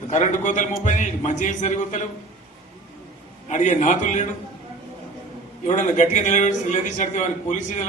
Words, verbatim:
current కోతలు ముప్పై మంచినీళ్ళు సరికొత్తలేవు, అడిగే నాతులు లేడు, ఎవడన్నా గట్టిగా నిలబెట్టి నిలదీసినట్టు పోలీసు